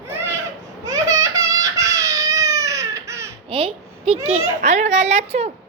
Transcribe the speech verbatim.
এই ঠিক কি আলুর গায়ে লাগছো?